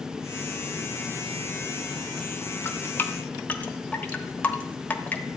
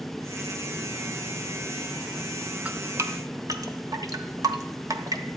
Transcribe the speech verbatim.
(no speech)